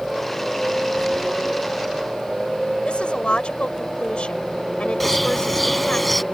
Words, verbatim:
This is a logical conclusion, and it disperses